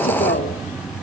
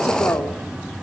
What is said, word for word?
to go.